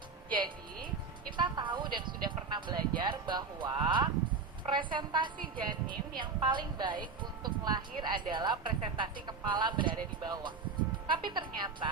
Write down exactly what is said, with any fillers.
Jadi, kita tahu dan sudah pernah belajar bahwa presentasi janin yang paling baik untuk lahir adalah presentasi kepala berada di bawah. Tapi ternyata